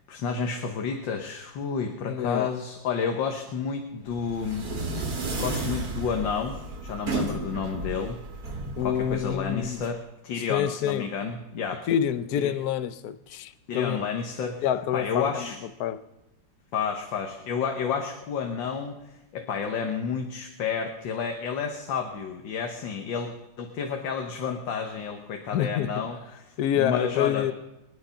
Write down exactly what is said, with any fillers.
Personagens favoritas? Ui, por acaso... Olha, eu gosto muito do... Gosto muito do anão, já não me lembro do nome dele. Qualquer coisa Lannister. Tyrion, se não me engano. Yeah. Tyrion, Tyrion Lannister. Tyrion também. Lannister. Yeah, também pá, eu faz, acho... Faz, faz. Eu, eu acho que o anão... Epá, ele é muito esperto, ele é, ele é sábio. E é assim, ele, ele teve aquela desvantagem, ele, coitado, é anão. yeah, mas olha...